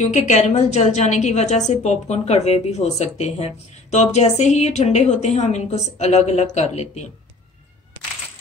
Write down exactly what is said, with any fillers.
क्योंकि कैरमल जल जाने की वजह से पॉपकॉर्न कड़वे भी हो सकते हैं। तो अब जैसे ही ये ठंडे होते हैं हम इनको अलग अलग कर लेते हैं।